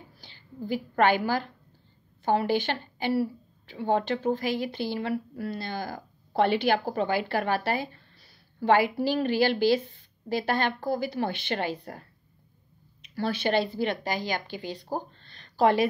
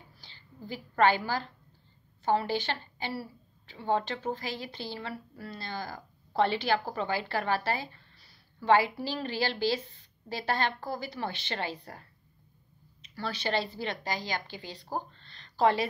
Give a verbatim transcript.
With primer, foundation and waterproof है। ये three in one quality आपको प्रोवाइड करवाता है। वाइटनिंग रियल बेस देता है आपको विथ मॉइस्चराइज़र, मॉइस्चराइज भी रखता है ये आपके फेस को। कॉलेज